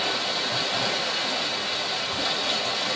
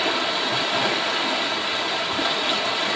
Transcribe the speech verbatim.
(no speech)